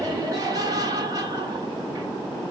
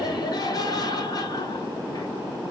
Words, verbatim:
(no speech)